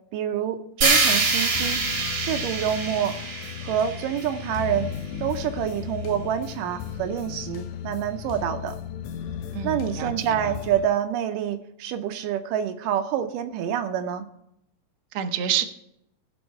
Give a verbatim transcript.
比如真诚倾听、适度幽默和尊重他人，都是可以通过观察和练习慢慢做到的。嗯、那你现在觉得魅力是不是可以靠后天培养的呢？感觉是。